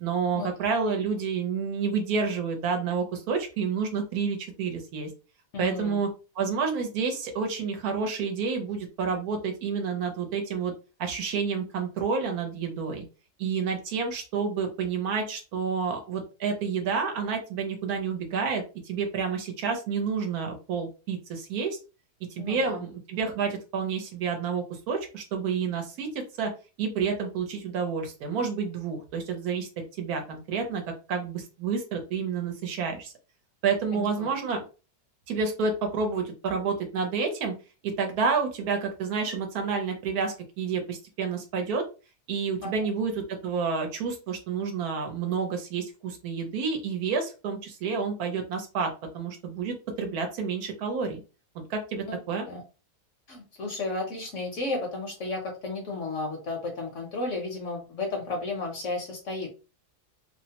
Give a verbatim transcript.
Но, как Вот. правило, люди не выдерживают, да, одного кусочка, им нужно три или четыре съесть. Мгм. Поэтому, возможно, здесь очень хорошей идеей будет поработать именно над вот этим вот ощущением контроля над едой и над тем, чтобы понимать, что вот эта еда, она от тебя никуда не убегает, и тебе прямо сейчас не нужно пол-пиццы съесть, и Ну тебе, да. м, тебе хватит вполне себе одного кусочка, чтобы и насытиться, и при этом получить удовольствие. Может быть, двух. То есть это зависит от тебя конкретно, как как быс быстро ты именно насыщаешься. Поэтому, Поняла. возможно, тебе стоит попробовать вот поработать над этим, и тогда у тебя, как ты знаешь, эмоциональная привязка к еде постепенно спадет, и у тебя не будет вот этого чувства, что нужно много съесть вкусной еды, и вес, в том числе, он пойдет на спад, потому что будет потребляться меньше калорий. Вот как тебе Ну такое? да. Слушай, отличная идея, потому что я как-то не думала вот об этом контроле. Видимо, в этом проблема вся и состоит.